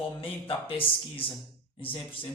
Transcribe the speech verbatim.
fomenta a pesquisa. Exemplo,